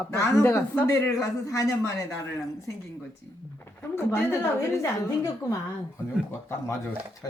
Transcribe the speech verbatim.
나는 군대 갔어? 군대를 가서 사 년 만에 나를 생긴 거지. 그때는 안 생겼구만. 아니요, 딱 맞아.